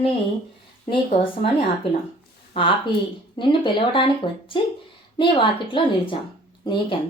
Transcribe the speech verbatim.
నీ నీకోసమని ఆపినాం. ఆపి నిన్ను పిలవటానికి వచ్చి నీ వాకిట్లో నిలిచాం. నీకెంత